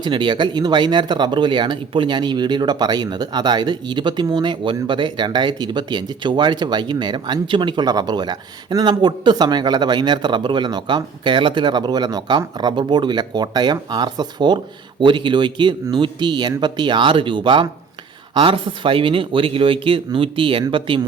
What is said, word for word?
നെടിയാക്കൽ ഇന്ന് വൈകുന്നേരത്തെ റബ്ബർ വിലയാണ് ഇപ്പോൾ ഞാൻ ഈ വീഡിയോയിലൂടെ പറയുന്നത്. അതായത് ഇരുപത്തിമൂന്ന് ഒൻപത് രണ്ടായിരത്തി ഇരുപത്തി അഞ്ച് ചൊവ്വാഴ്ച വൈകുന്നേരം അഞ്ച് മണിക്കുള്ള റബ്ബർ വില. എന്നാൽ നമുക്ക് ഒട്ടും സമയം കളയാതെ വൈകുന്നേരത്തെ റബ്ബർ വില നോക്കാം. കേരളത്തിലെ റബ്ബർ വില നോക്കാം. റബ്ബർ ബോർഡ് വില Kottayam R S S four ഒരു കിലോയ്ക്ക് നൂറ്റി എൺപത്തി ആറ് രൂപ, ആർ എസ് എസ് ഫൈവിന് ഒരു കിലോയ്ക്ക് നൂറ്റി എൺപത്തി